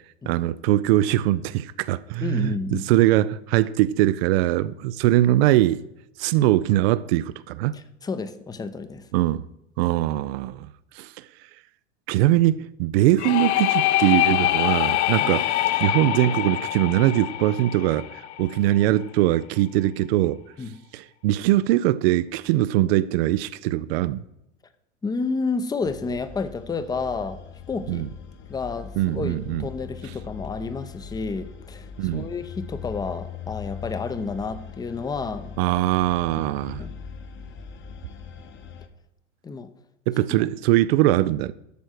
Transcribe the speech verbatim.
あの東京資本っていうか、うんうんそれが入ってきてるから、それのない素の沖縄っていうことかな。そうです。おっしゃる通りです。うん。ああ。ちなみに、米軍の基地っていうのは、なんか日本全国の基地のななじゅうごパーセントが沖縄にあるとは聞いてるけど、うん、日常生活で基地の存在っていうのは意識することあるの？うーん、そうですね。やっぱり例えば飛行機うん。がうんうすごい飛んんでる日とかもありますし、うん。うそうん。いう日とかは、ああ、やっぱりあるんだなっていうのは思いますね。ああ。でも、やっぱりそれ、そういうところはあるんだ。